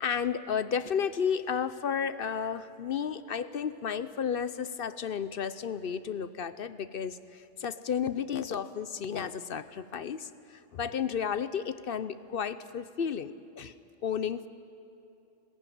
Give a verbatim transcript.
And uh, definitely, uh, for uh, me, I think mindfulness is such an interesting way to look at it because sustainability is often seen as a sacrifice, but in reality, it can be quite fulfilling. Owning